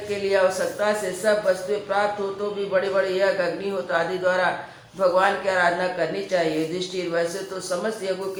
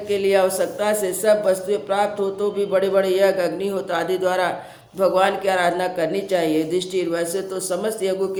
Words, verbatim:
के लिए आवश्यकता से सब वस्तुएं प्राप्त हो तो भी बड़े बड़े यज्ञ, अग्निहोत्र आदि द्वारा भगवान की आराधना करनी चाहिए। युधिष्ठिर, वैसे तो समस्त यज्ञों के